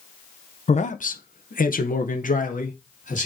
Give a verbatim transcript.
"Perhaps," answered Morgan dryly, as